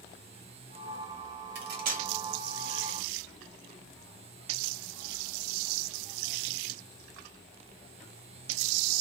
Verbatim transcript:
(no speech)